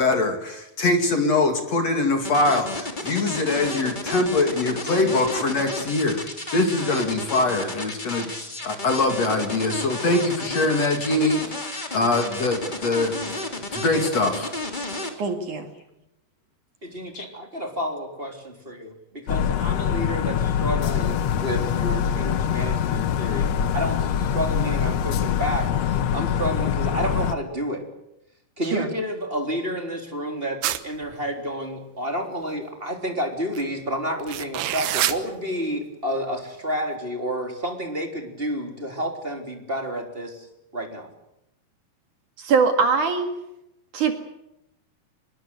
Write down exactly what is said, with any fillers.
better. Take some notes, put it in a file, use it as your template and your playbook for next year. This is gonna be fire, and it's gonna, I, I love the idea. So thank you for sharing that, Jeannie. Uh, the, the, it's great stuff. Thank you. Hey, Jeannie, I've got a follow-up question for you, because I'm a leader that's struggling with change management theory. I don't struggle meaning I'm pushing back. I'm struggling because I don't know how to do it. Can you give a leader in this room that's in their head going, oh, I don't really, I think I do these, but I'm not really being effective. What would be a, a strategy or something they could do to help them be better at this right now? So I tip,